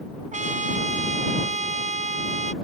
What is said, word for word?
(no speech)